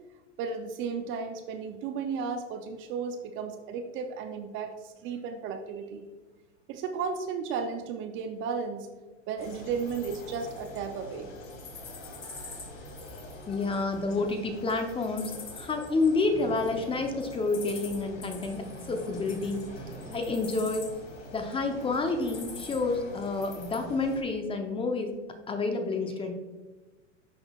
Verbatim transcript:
But at the same time, spending too many hours watching shows becomes addictive and impacts sleep and productivity. It's a constant challenge to maintain balance when entertainment is just a tap away. Yeah, the O T T platforms have indeed revolutionized storytelling and content accessibility. I enjoy the high quality shows, uh, documentaries, and movies available instant.